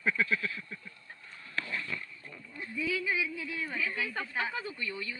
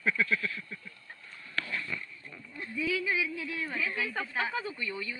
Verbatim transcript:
全員のレベルは高い。家族余裕。